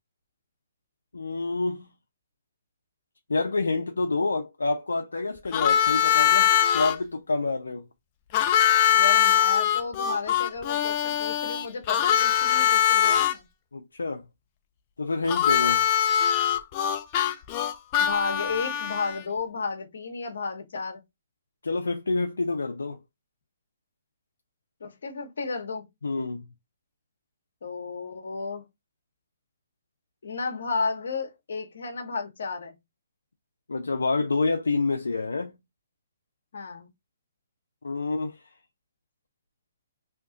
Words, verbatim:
हम्म, यार कोई हिंट तो दो। आपको आता है क्या इसका जवाब? सही पता है क्या? या आप भी तुक्का मार रहे हो? यार मैं तो तुम्हारे से अगर मैं क्वेश्चन पूछ रही हूँ, मुझे पता है तो इसीलिए पूछ रही हूँ। अच्छा, तो फिर हिंट दे दो। भाग एक, भाग दो, भाग तीन या भाग चार? चलो फिफ्टी फिफ्टी तो कर दो। फिफ्टी फिफ्टी कर दो। हम्म तो ना भाग एक है ना भाग चार है। अच्छा, भाग दो या तीन में से है? हाँ। हम्म